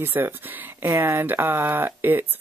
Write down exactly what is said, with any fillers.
adhesive, and uh, it's